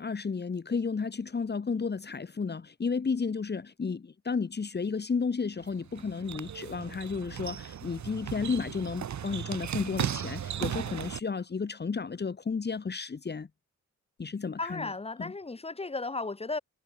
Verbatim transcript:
二十年，你可以用它去创造更多的财富呢？因为毕竟就是你当你去学一个新东西的时候，你不可能你指望它就是说你第一天立马就能帮你赚到更多的钱，有时候可能需要一个成长的这个空间和时间。你是怎么看的？当然了，但嗯。是你说这个的话，我觉得